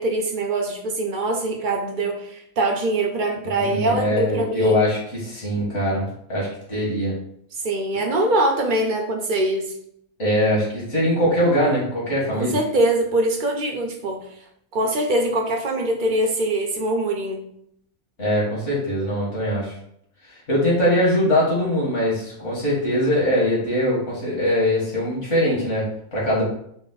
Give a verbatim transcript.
teria esse negócio, tipo assim, nossa, o Ricardo deu tal dinheiro pra, pra ela, não deu pra É, eu mim. acho que sim, cara. Eu acho que teria. Sim, é normal também, né, acontecer isso. É, acho que seria em qualquer lugar, né? Qualquer Com família. certeza, por isso que eu digo, tipo, com certeza em qualquer família teria esse, esse murmurinho. É, com certeza, não, eu também acho. Eu tentaria ajudar todo mundo, mas com certeza é, ia ter, com cer- é, ia ser um diferente, né? Para cada